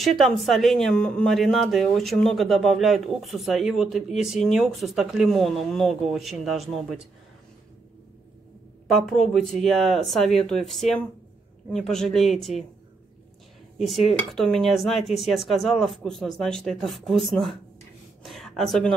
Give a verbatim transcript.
Вообще там соление маринады очень много добавляют уксуса. И вот если не уксус, так лимону много очень должно быть. Попробуйте, я советую всем, не пожалеете. Если кто меня знает, если я сказала вкусно, значит это вкусно. Особенно